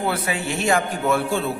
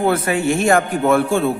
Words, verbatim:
force है यही आपकी बॉल को रोक